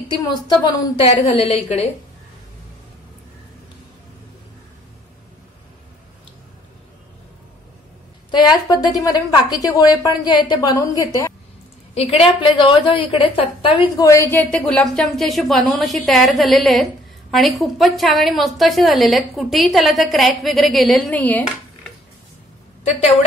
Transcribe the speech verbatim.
किती मस्त बनवून तयार झालेलं आहे इकडे. तर याच पद्धतीमध्ये मी बाकीचे गोळे पण जे आहेत ते बनवून घेते. इकडे आपले जवळजवळ इकडे सत्तावीस गोळे जे आहेत ते गुलाबजामचे असे बनवून असे तयार झालेले आहेत आणि खूपच छान आणि मस्त असे झालेले आहेत. कुठेही त्याला क्रॅक वगैरे गेलेले नाहीये. तर तेवढं